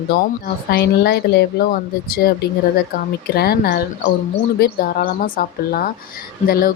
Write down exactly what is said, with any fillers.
இருந்தோம். ஃபைனலாக இதில் எவ்வளோ வந்துச்சு அப்படிங்கிறத காமிக்கிறேன். நான் ஒரு மூணு பேர் தாராளமாக சாப்பிட்லாம். இந்த அளவுக்கு